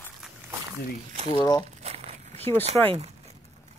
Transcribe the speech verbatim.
Did he cool it off? He was trying.